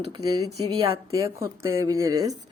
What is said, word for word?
Buradakileri Civiyat diye kodlayabiliriz.